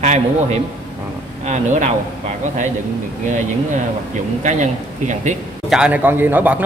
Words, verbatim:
hai mũ bảo hiểm, à, nửa đầu và có thể đựng được những vật dụng cá nhân khi cần thiết. Chợ này còn gì nổi bật nữa?